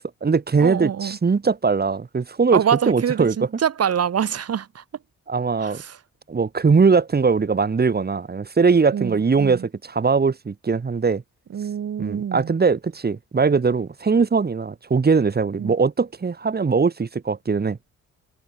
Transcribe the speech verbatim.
근데 걔네들 어어어. 진짜 빨라. 그래서 손으로 어, 절대 맞아. 못 걔네들 잡을걸? 진짜 빨라. 맞아. 아마 뭐 그물 같은 걸 우리가 만들거나 아니면 쓰레기 같은 걸 음, 이용해서 음, 이렇게 잡아볼 수 있기는 한데 음, 아 음, 근데 그치 말 그대로 생선이나 조개는 내 생각에 우리 뭐 음. 어떻게 하면 먹을 수 있을 것 같기는 해.